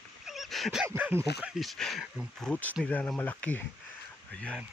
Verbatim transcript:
Tingnan mo guys, yung fruits nila na malaki. Ayan.